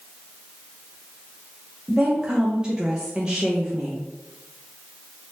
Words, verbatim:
Then come to dress and shave me.